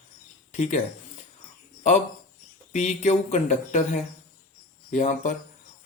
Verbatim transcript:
ठीक है। अब पी क्यू कंडक्टर है यहाँ पर